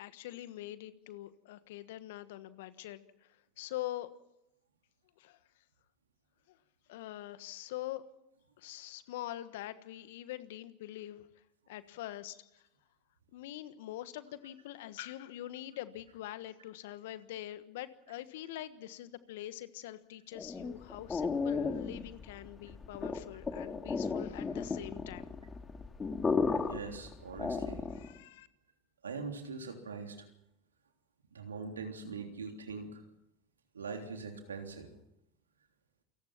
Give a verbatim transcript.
actually made it to uh, Kedarnath on a budget. So, uh, so small that we even didn't believe at first. Mean most of the people assume you need a big wallet to survive there, but I feel like this is the place itself teaches you how simple living can be powerful and peaceful at the same time. Yes, honestly, I am still surprised. The mountains make you think life is expensive,